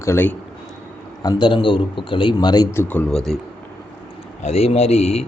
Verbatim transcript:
களை அந்தரங்க உறுப்புகளை மறைத்து கொள்வது. அதே மாதிரி